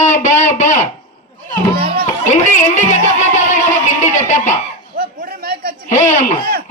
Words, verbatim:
ಇಂಡಿ ಇಂಡಿ ಜಟ್ಟಪ್ಪ ಇಂಡಿ ಜಟ್ಟಪ್ಪ ಹೇಳಮ್ಮ